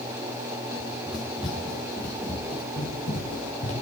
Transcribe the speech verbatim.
(no speech)